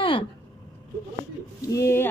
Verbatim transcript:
ये